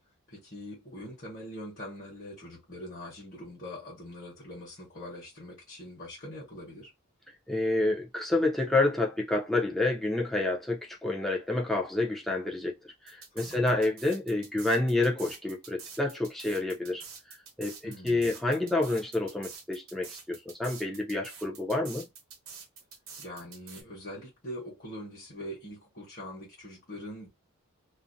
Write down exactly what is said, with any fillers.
Peki oyun temelli yöntemlerle çocukların acil durumda adımları hatırlamasını kolaylaştırmak için başka ne yapılabilir? Eee, kısa ve tekrarlı tatbikatlar ile günlük hayata küçük oyunlar eklemek hafızayı güçlendirecektir. Mesela evde, eee, güvenli yere koş gibi pratikler çok işe yarayabilir. Eee, Hımm. peki hangi davranışları otomatikleştirmek istiyorsun sen? Belli bir yaş grubu var mı? Yani özellikle okul öncesi ve ilkokul çağındaki çocukların